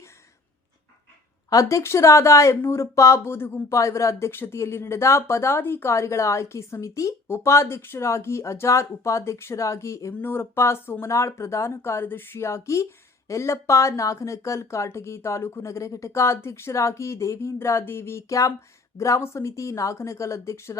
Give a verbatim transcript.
ಅಧ್ಯಕ್ಷರಾದ ಯಮನೂರಪ್ಪ ಬೂದುಗುಂಪ ಇವರ ಅಧ್ಯಕ್ಷತೆಯಲ್ಲಿ ನಡೆದ ಪದಾಧಿಕಾರಿಗಳ ಆಯ್ಕೆ ಸಮಿತಿ ಉಪಾಧ್ಯಕ್ಷರಾಗಿ ಅಜಾರ್, ಉಪಾಧ್ಯಕ್ಷರಾಗಿ ಯಮನೂರಪ್ಪ ಸೋಮನಾಳ್, ಪ್ರಧಾನ ಕಾರ್ಯದರ್ಶಿಯಾಗಿ ಯಲ್ಲಪ್ಪ ನಾಗನಕಲ್, ಕಾರಟಗಿ ತಾಲೂಕು ನಗರ ಘಟಕ ಅಧ್ಯಕ್ಷರಾಗಿ ದೇವೇಂದ್ರ ದೇವಿ ಕ್ಯಾಂಪ್, ಗ್ರಾಮ ಸಮಿತಿ ನಾಗನಕಲ್ ಅಧ್ಯಕ್ಷರಾಗಿ